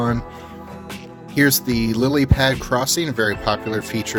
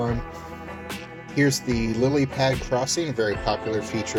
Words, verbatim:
on. Here's the lily pad crossing, a very popular feature